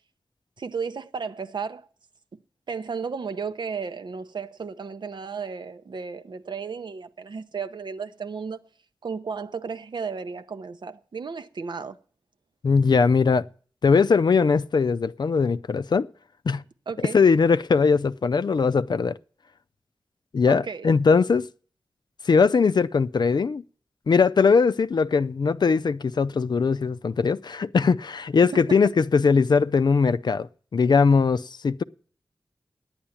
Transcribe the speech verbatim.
Si tú dices para empezar, pensando como yo que no sé absolutamente nada de, de, de trading y apenas estoy aprendiendo de este mundo, ¿con cuánto crees que debería comenzar? Dime un estimado. Ya, mira, te voy a ser muy honesto y desde el fondo de mi corazón, Ok, ese dinero que vayas a ponerlo lo vas a perder. ok, ¿Ya? ok. Entonces, si vas a iniciar con trading, mira, te lo voy a decir lo que no te dicen quizá otros gurús y esas tonterías, y es que tienes que especializarte en un mercado. Digamos, si tú